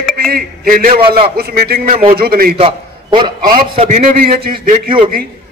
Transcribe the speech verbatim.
भी ठेले वाला उस मीटिंग में मौजूद नहीं था। और आप सभी ने भी ये चीज देखी होगी